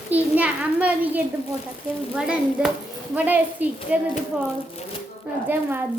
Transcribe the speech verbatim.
പിന്നെ അമ്മ എനിക്ക് എന്ത് പോട്ടെ ഇവിടെ ഉണ്ട് ഇവിടെ സ്റ്റിക്കർ ഇത് പോ